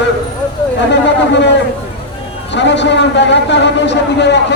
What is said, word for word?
সামনে সামনে দেখা